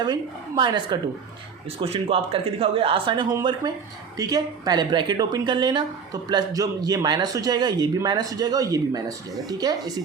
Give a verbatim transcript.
I mean minus का to. इस question को आप करके दिखाओगे, आसान है होमवर्क में, ठीक है। पहले ब्रैकेट ओपन कर लेना, तो प्लस जो ये माइनस हो जाएगा, ये भी माइनस हो जाएगा और ये भी माइनस हो जाएगा, ठीक है। इसी